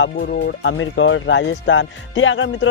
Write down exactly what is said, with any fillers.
Abu road, Amirgadh, Rajasthan, ત્યાં આગળ મિત્રો